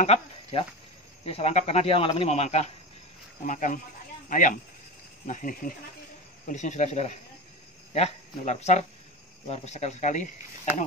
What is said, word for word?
Tangkap ya. Ini saya tangkap karena dia malam ini mau makan memakan ayam. Nah, ini ini kondisinya saudara-saudara. Ya, ini ular besar, ular besar sekali.